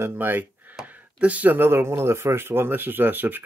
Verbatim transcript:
And my, this is another one of the first one. This is a subscription.